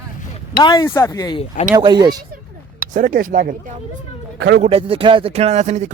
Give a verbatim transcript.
नाही साफी आहे आणि हो काही यश सर केस लागेल खळगुटायचं खेळायचं खेळणार असं नाही.